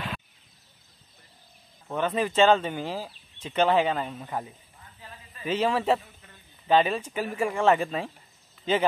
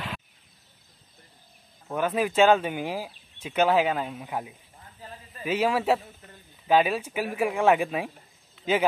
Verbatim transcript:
पोरासने विचाराल तुम्ही चिखल आहे का नाही मग खाली ते ये म्हणतात गाडीला चिखल बिकल का लागत नाही.